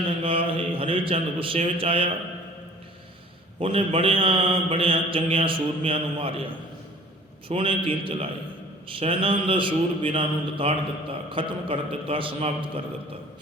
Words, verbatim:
ਨੰਗਾ ਹੀ। ਹਰੀ ਚੰਦ ਗੁੱਸੇ ਵਿੱਚ ਆਇਆ, ਉਹਨੇ ਬੜਿਆਂ ਬੜਿਆਂ ਚੰਗਿਆਂ ਸੂਰਮਿਆਂ ਨੂੰ ਮਾਰਿਆ, ਸੋਹਣੇ ਤੀਰ ਚਲਾਏ, ਸੈਨਾ ਦੇ ਸੂਰਬੀਰਾਂ ਨੂੰ ਲਤਾੜ ਦਿੱਤਾ, ਖਤਮ ਕਰ ਦਿੱਤਾ, ਸਮਾਪਤ ਕਰ ਦਿੱਤਾ।